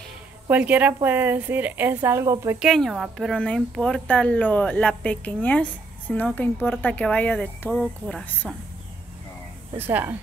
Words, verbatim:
cualquiera puede decir es algo pequeño, ¿va? Pero no importa lo, la pequeñez, sino que importa que vaya de todo corazón. O sea,